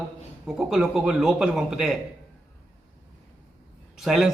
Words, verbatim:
ఒక్కొక్కరు ఒక్కొక్కరు లోపలికి పంపితే సైలెన్స్